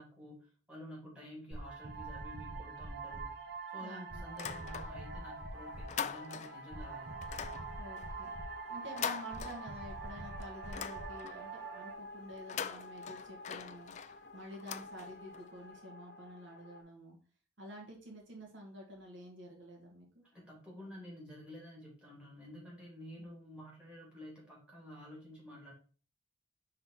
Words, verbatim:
నాకు వాళ్ళు నాకు టైంకి హాస్టల్ ఫీజ్ అవి ఇవి కొడుతా ఉంటారు. సో, అలాంటి సందర్భం అయితే నాకు ఇప్పటివరకైతే నిజంగా నిజంగా రాలేదు. ఓకే. అంటే మనం అంటాం గదా! ఎప్పుడైనా తల్లిదండ్రులకి అంటే అనుకోకుండా ఏదైనా మనం ఎదురు చెప్పడము, మళ్ళీ దాన్ని సరిదిద్దుకొని క్షమాపణలు అడగడము, అలాంటి చిన్న చిన్న సంఘటనలు ఏం జరగలేదా మీకు? అంటే తప్పకుండా నేను జరగలేదని చెప్తా ఉంటాను. ఎందుకంటే నేను మాట్లాడేటప్పుడు అయితే పక్కాగా ఆలోచించి మాట్లాడతాను.